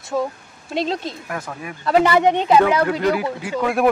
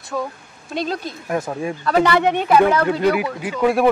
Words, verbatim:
মানে এগুলো কি? আচ্ছা সরি, আবার না জানিয়ে ক্যামেরা ভিডিও এডিট করে দেব।